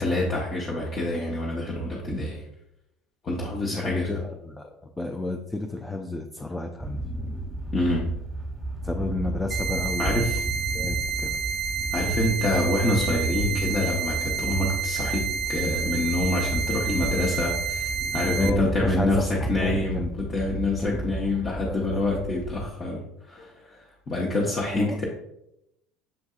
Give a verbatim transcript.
تلاتة حاجة شبه كده يعني، وأنا داخل أولى ابتدائي كنت حافظ حاجة كده. لا لا، بقى وتيرة الحفظ اتسرعت عندي امم بسبب المدرسة بقى عارف والكتاب وكده. عارف أنت وإحنا صغيرين كده لما كانت أمك تصحيك من النوم عشان تروح المدرسة، عارف أنت اه، انت مش بتعمل عايزة نفسك تصحى بدري نايم، كان بتعمل نفسك كان نايم لحد ما الوقت يتأخر وبعد كده تصحيك اه تاني.